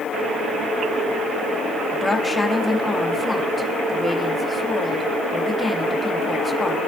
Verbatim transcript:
Dark shadows and arms flapped, the radiance swirled, broke again into pinpoint sparks.